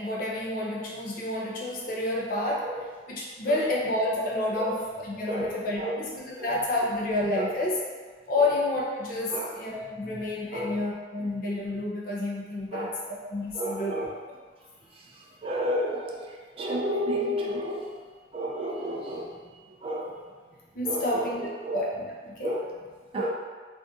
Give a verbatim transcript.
whatever you want to choose, you want to choose career path which will involve a lot of you know difficulties because that's how the real life is, or you want to just you know remain in your Deliveroo because you think that's the only single path. True, very true. I'm stopping the recording now, okay?